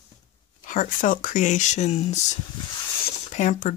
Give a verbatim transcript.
Heartfelt Creations, Pampered